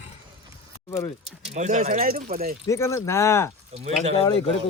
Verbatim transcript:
બરોબર પદાય સડાય તું પદાય તે કને ના બંગાળી ઘડી